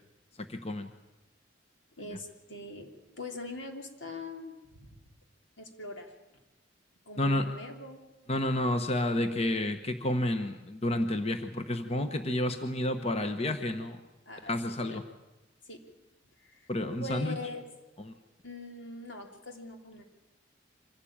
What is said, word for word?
O sea, ¿qué comen? Este, pues a mí me gusta explorar, No, comer no, nuevo. no, no, no, o sea, de que, ¿qué comen durante el viaje? Porque supongo que te llevas comida para el viaje, ¿no? Te Ah, sí, haces algo. claro. Sí. Por ejemplo, un sándwich. Pues, o un- mm, no, aquí casi no comen.